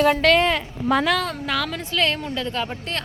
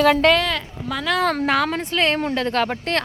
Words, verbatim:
ఎందుకంటే మన నా మనసులో ఏముండదు కాబట్టి